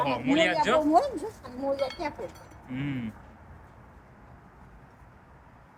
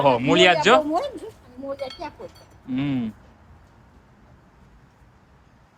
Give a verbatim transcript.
ઓહો મૂળિયા જો મૂળિયા ક્યાં પોતે હમ